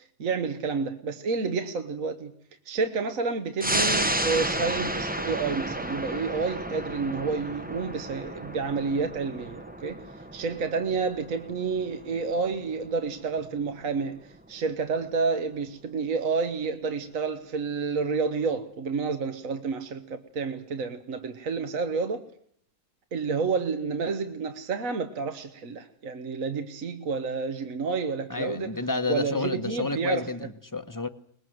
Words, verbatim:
يعمل الكلام ده. بس ايه اللي بيحصل دلوقتي؟ الشركه مثلا بتبني ساينس اي اي مثلا، يبقى اي اي قادر ان هو يقوم بعمليات علميه، اوكي. شركه تانية بتبني اي اي يقدر يشتغل في المحاماه، شركه ثالثه بتبني اي اي يقدر يشتغل في الرياضيات. وبالمناسبه انا اشتغلت مع شركه بتعمل كده، يعني كنا بنحل مسائل الرياضه اللي هو النماذج نفسها ما بتعرفش تحلها، يعني لا ديب سيك ولا جيميناي ولا كلاود. ايوه ده ده, ده شغل ده شغل كويس جدا، شغل